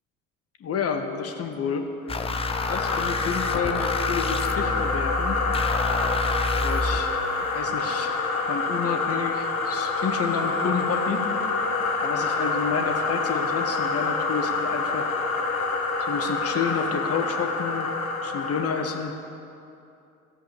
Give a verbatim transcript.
Oh ja, das stimmt wohl. Das könnte auf jeden Fall 'ne coole Geschichte werden. Aber ich weiß nicht, von unabhängig das klingt schon nach 'nem coolen Hobby. Aber was ich halt in meiner Freizeit ansonsten gerne tue, ist halt einfach so 'n bisschen chillen, auf der Couch hocken, bisschen Döner essen.